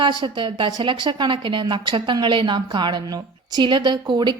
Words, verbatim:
ആകാശത്ത് ദശലക്ഷക്കണക്കിന് നക്ഷത്രങ്ങളെ നാം കാണുന്നു. ചിലത് കൂടി